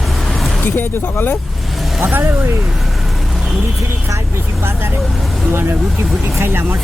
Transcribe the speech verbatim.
কি খেয়েছো সকালে? সকালে ওই মুড়ি ফুড়ি খাই, বেশি বাজারে মানে রুটি ফুটি খাইলে আমার